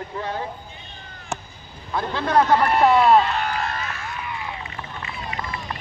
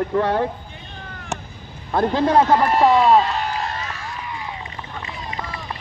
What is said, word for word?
आणि सुंदर असा फटका